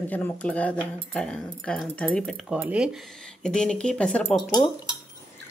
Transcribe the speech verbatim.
చిన్న ముక్కలుగా తరిగి పెట్టుకోవాలి. దీనికి పెసరపప్పు